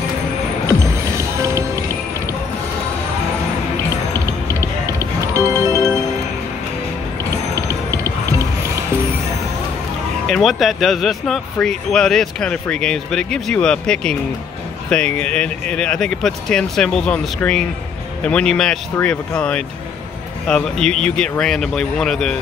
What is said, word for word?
And what that does, that's not free, well, it is kind of free games, but it gives you a picking thing, and, and I think it puts ten symbols on the screen, and when you match three of a kind, of you, you get randomly one of the